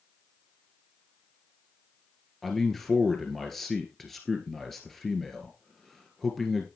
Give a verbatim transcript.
I leaned forward in my seat to scrutinize the female, hoping